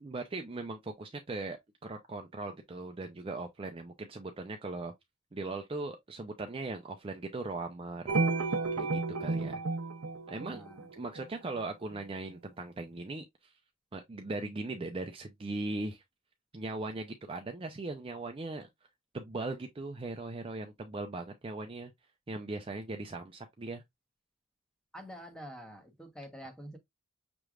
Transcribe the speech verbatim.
Berarti memang fokusnya ke crowd control gitu dan juga offline ya. Mungkin sebutannya kalau di LoL tuh sebutannya yang offline gitu roamer kayak gitu kali ya. Emang maksudnya kalau aku nanyain tentang tank gini ma- dari gini deh dari segi nyawanya gitu ada nggak sih yang nyawanya tebal gitu hero-hero yang tebal banget nyawanya yang biasanya jadi samsak dia? Ada ada. Itu kayak tadi aku